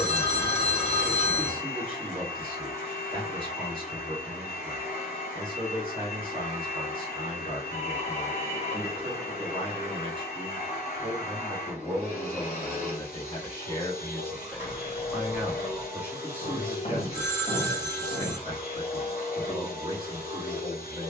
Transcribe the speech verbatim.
But she could see what she loved to see, that response to her own play. And so they sat in silence while the sky darkened and fell, and the click of the rider in the next room told them that the world was alive and that they had a share in its affair, crying out, for she could see her gestures, and she sank back quickly, the blood racing through the old veins.